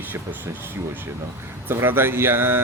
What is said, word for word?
się poszczęściło się. No. Co prawda ja